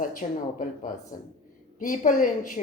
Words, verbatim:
such a noble person. People in